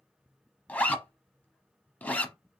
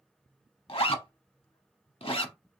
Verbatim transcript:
(no speech)